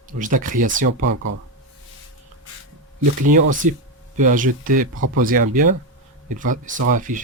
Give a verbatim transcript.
Juste la création, pas encore. Le client aussi peut ajouter, proposer un bien. Il, va, il sera affiché.